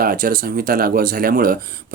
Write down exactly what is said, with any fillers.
आचारसंहिता लागू झाल्यामुळं